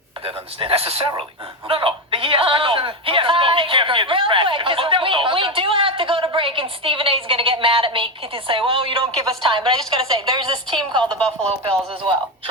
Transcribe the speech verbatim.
That understand necessarily. Uh, okay. No, no. He has to know. He has to know he can't be a distraction. Real quick, we, we do have to go to break, and Stephen A is going to get mad at me to say, well, you don't give us time. But I just got to say, there's this team called the Buffalo Bills as well.